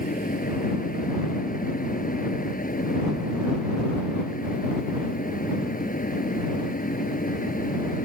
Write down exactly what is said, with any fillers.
(no speech)